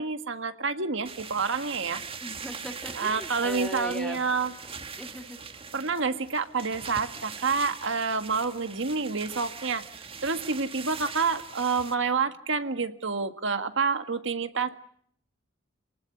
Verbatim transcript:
ini sangat rajin ya tipe orangnya ya. Eee, kalau Eee, iya. misalnya pernah nggak sih Kak pada saat Kakak, eee, mau nge-gym nih besoknya, terus tiba-tiba Kakak, eee, melewatkan gitu ke apa, rutinitas